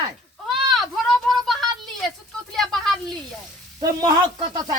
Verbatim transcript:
हाँ भरो भरो बाहर लिए सुतकोतलिया बाहर लिए तो महक कत